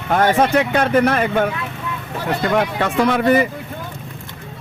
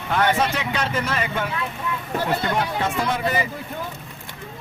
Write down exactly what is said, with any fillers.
हाँ ऐसा चेक कर देना एक बार, उसके बाद कस्टमर भी